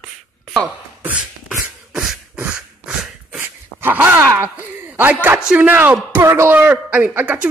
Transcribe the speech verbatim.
Oh. Ha ha! I got you now, burglar! I mean, I got you.